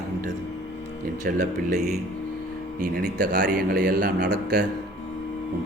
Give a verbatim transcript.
ஆகின்றது. என் செல்ல பிள்ளையே, நீ நினைத்த காரியங்களை எல்லாம் நடக்க